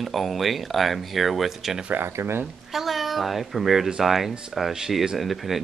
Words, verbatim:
Only. I'm here with Jennifer Ackerman. Hello. Hi, Premier Designs. Uh, she is an independent